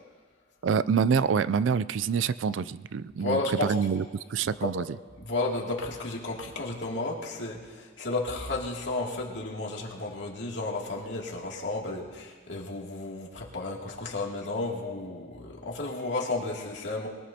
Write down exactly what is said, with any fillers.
Heu, ma mère, ouais, ma mère, elle cuisinait chaque vendredi. Le me Voilà, préparait le le franchement, couscous chaque d'ap- vendredi. voilà, d'après ce que j'ai compris quand j'étais au Maroc, c'est, c'est la tradition en fait de le manger chaque vendredi. Genre la famille, elle se rassemble et, et vous, vous, vous préparez un couscous à la maison. Vous, en fait, vous vous rassemblez, c'est c'est un